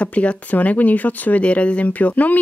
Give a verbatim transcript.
applicazione, quindi vi faccio vedere. Ad esempio non mi